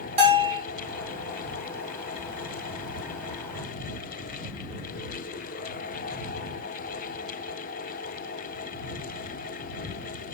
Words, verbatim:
(no speech)